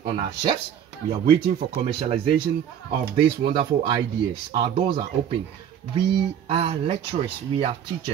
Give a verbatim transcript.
on our shelves. We are waiting for commercialization of these wonderful ideas. Our doors are open. We are lecturers, we are teachers.